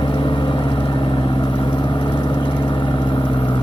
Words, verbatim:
(no speech)